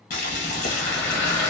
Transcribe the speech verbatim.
(no speech)